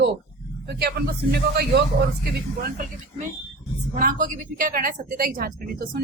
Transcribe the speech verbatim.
को, क्योंकि अपन को शून्यकों का योग और उसके बीच गुणनफल के बीच में गुणांकों के बीच में क्या करना है, सत्यता की जांच करनी। तो